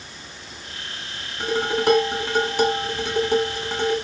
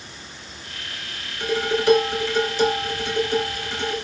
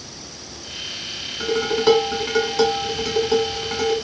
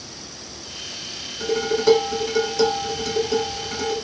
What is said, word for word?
(no speech)